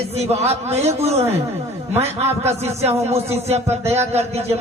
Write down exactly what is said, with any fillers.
आप मेरे गुरु हैं, मैं आपका शिष्य हूँ, मुझ शिष्य पर दया कर दीजिए।